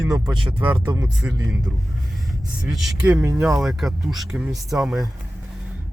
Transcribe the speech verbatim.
по четвертому циліндру. Свічки міняли, катушки місцями